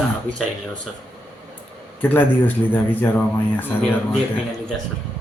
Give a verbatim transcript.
વિચારી લ્યો સર. કેટલા દિવસ લીધા વિચારવામાં અહીંયા સારવાર માટે? બે મહિના લીધા સર.